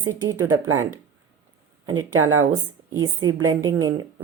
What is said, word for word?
to the plant, and it allows easy blending in